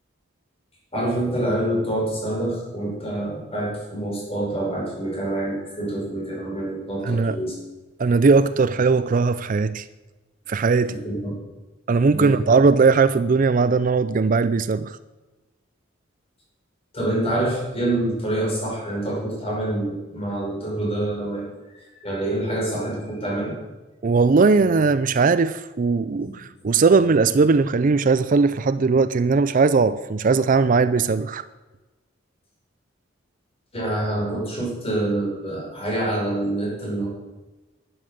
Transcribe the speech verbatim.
عارف انت العيال اللي بتقعد تصرخ وانت قاعد في مواصلات او قاعد في مكان عام المفروض تبقى في مكان آمن وتنطط انا وتهيص. انا دي اكتر حاجه بكرهها في حياتي، في حياتي. ليه؟ انا ممكن ليه؟ اتعرض لاي حاجه في الدنيا ما عدا ان أنا اقعد جنب عيل بيصرخ. طب انت عارف ايه الطريقة الصح اللي انت المفروض تتعامل مع الطفل ده لما ي- يعني ايه الحاجة الصح اللي انت المفروض تعملها؟ والله انا مش عارف و... وسبب من الاسباب اللي مخليني مش عايز اخلف لحد دلوقتي ان انا مش عايز اعرف، مش عايز اتعامل مع عيل بيصرخ. يعني انا كنت شفت آه، حاجة على النت، اللي